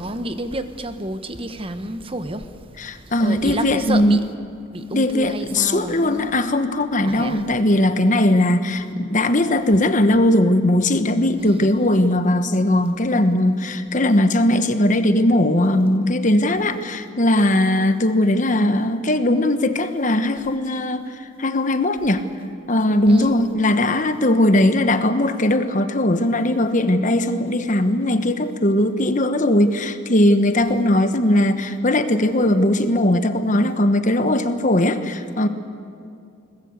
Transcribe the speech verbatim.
Có nghĩ đến việc cho bố chị đi khám phổi không? Ờ, ờ, đi là viện có sợ bị bị ung đi thư hay viện suốt sao? luôn á. À không, không phải Thế đâu, à? tại vì là cái này là đã biết ra từ rất là lâu rồi. Bố chị đã bị từ cái hồi mà vào Sài Gòn, cái lần cái lần mà cho mẹ chị vào đây để đi mổ um, cái tuyến giáp á, là từ hồi đấy là cái đúng năm dịch á, là hai không hai không hai mốt nhỉ. Ờ, Ừ. đúng rồi, là đã từ hồi đấy là đã có một cái đợt khó thở, xong đã đi vào viện ở đây, xong cũng đi khám này kia các thứ kỹ lưỡng rồi. Thì người ta cũng nói rằng là, với lại từ cái hồi mà bố chị mổ, người ta cũng nói là có mấy cái lỗ ở trong phổi á. Ờ,